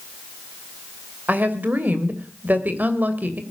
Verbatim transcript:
I have dreamed that the unlucky